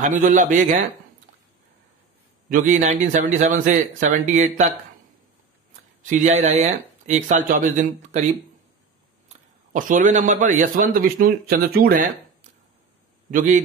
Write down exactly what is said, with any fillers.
Hameedullah bag हैं, जो कि नाइनटीन सेवेंटी सेवन से अठहत्तर तक सीजीआई रहे हैं, एक साल चौबीस दिन करीब। और सोलहवें नंबर पर यशवंत विष्णु चंद्रचूड़ हैं, जो कि